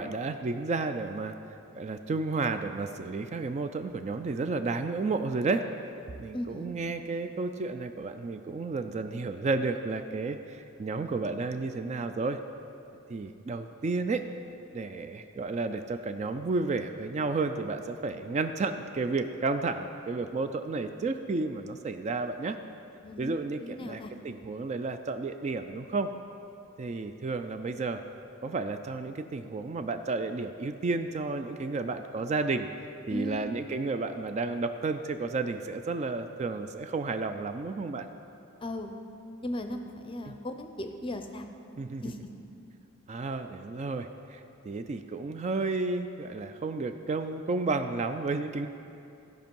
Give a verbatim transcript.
đã đứng ra để mà gọi là trung hòa, để mà xử lý các cái mâu thuẫn của nhóm thì rất là đáng ngưỡng mộ rồi đấy. Mình cũng nghe cái câu chuyện này của bạn, mình cũng dần dần hiểu ra được là cái nhóm của bạn đang như thế nào rồi. Thì đầu tiên ấy, để gọi là để cho cả nhóm vui vẻ với nhau hơn thì bạn sẽ phải ngăn chặn cái việc căng thẳng, cái việc mâu thuẫn này trước khi mà nó xảy ra bạn nhé. Ví dụ như kiểu là cái tình huống đấy là chọn địa điểm đúng không? Thì thường là bây giờ có phải là trong những cái tình huống mà bạn chọn địa điểm ưu tiên cho những cái người bạn có gia đình, thì là những cái người bạn mà đang độc thân chưa có gia đình sẽ rất là thường sẽ không hài lòng lắm đúng không bạn? Ừ, nhưng mà nó phải à, cố gắng chịu chứ giờ sao? À, đúng rồi. Thế thì cũng hơi gọi là không được công công bằng lắm với những cái